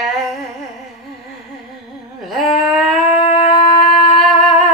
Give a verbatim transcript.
La